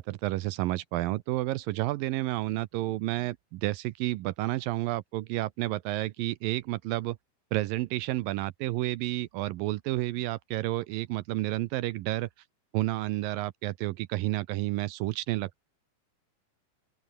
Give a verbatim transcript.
बेहतर तरह से समझ पाया हूँ। तो अगर सुझाव देने में आऊँ ना तो मैं जैसे कि बताना चाहूँगा आपको कि आपने बताया कि एक मतलब प्रेज़ेंटेशन बनाते हुए भी और बोलते हुए भी आप कह रहे हो एक मतलब निरंतर एक डर होना अंदर आप कहते हो कि कहीं न कहीं मैं सोचने लग